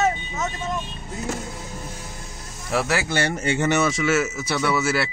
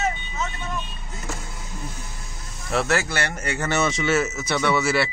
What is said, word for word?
দেখলেন এখানেও আসলে চাঁদাবাজির